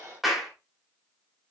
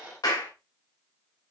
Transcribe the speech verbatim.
(no speech)